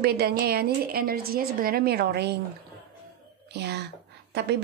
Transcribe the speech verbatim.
Bedanya ya, ini energinya sebenarnya mirroring ya, tapi